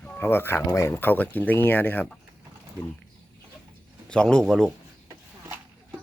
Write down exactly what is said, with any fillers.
เขาก็ขังไว้เขาก็กินได้เงี้ยด้วยครับกินสองลูกว่าลูก